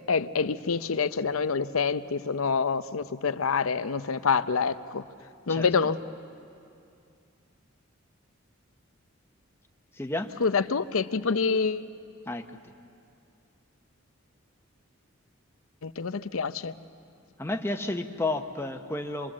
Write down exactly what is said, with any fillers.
È, è difficile, cioè da noi non le senti, sono, sono super rare, non se ne parla, ecco. Non Certo. vedono. Silvia? Scusa, tu che tipo di... Ah, eccoti. cosa ti piace? A me piace l'hip hop, quello